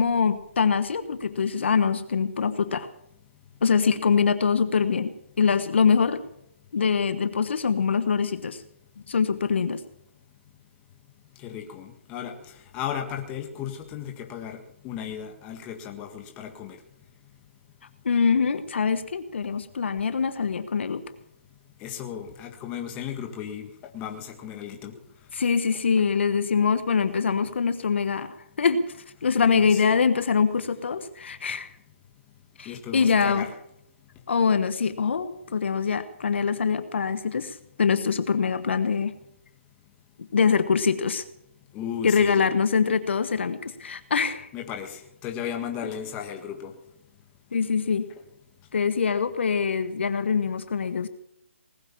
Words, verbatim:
como tan ácido porque tú dices, ah, no, es que pura fruta. O sea, sí combina todo súper bien. Y las, lo mejor de- del postre son como las florecitas. Son súper lindas. Qué rico. Ahora, ahora aparte del curso tendré que pagar una ida al Crepes and Waffles para comer. Ujú, ¿sabes qué? Deberíamos planear una salida con el grupo. Eso, ah, comemos en el grupo y vamos a comer algo. Sí, sí, sí, les decimos, bueno, empezamos con nuestro mega, nuestra mega idea de empezar un curso todos. Y después Y vamos a ya, tragar. o bueno, sí, o podríamos ya planear la salida para decirles de nuestro super mega plan de, de hacer cursitos Uy, y sí, regalarnos entre todos cerámicas. me parece. Entonces ya voy a mandar el mensaje al grupo. Sí, sí, sí. Te decía algo, pues ya nos reunimos con ellos